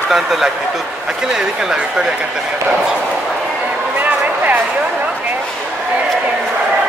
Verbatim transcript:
Tanto la actitud. ¿A quién le dedican la victoria que han tenido esta noche? Primeramente a Dios, ¿no? Que es, es quien